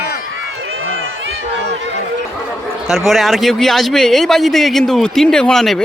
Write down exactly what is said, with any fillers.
তারপরে আর কেউ কি আসবে? এই বাজি থেকে কিন্তু তিনটে ঘোড়া নেবে।